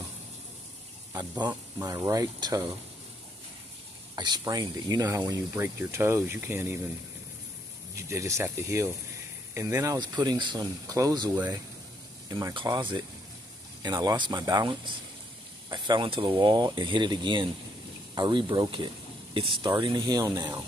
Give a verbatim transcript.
I bumped my right toe. I sprained it. You know how when you break your toes, you can't even, you, they just have to heal. And then I was putting some clothes away in my closet, and I lost my balance. I fell into the wall and hit it again. I re-broke it. It's starting to heal now.